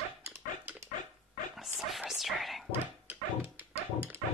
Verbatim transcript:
It's so frustrating.